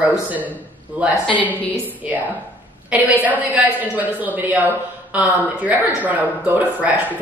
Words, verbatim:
gross and less. And in peace. Yeah. Anyways, I hope you guys enjoyed this little video. Um, if you're ever in Toronto, go to Fresh because